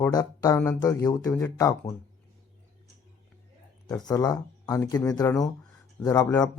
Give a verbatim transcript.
थोड्या टायमानंतर घेऊ ते म्हणजे टाकून. तर चला आणखी मित्रांनो, जर आपल्याला